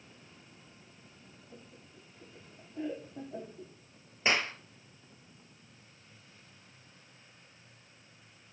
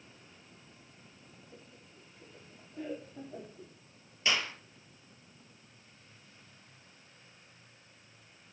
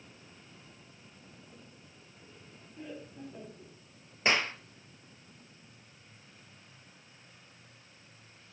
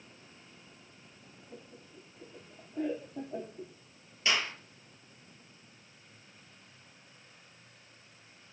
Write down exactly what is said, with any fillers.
(no speech)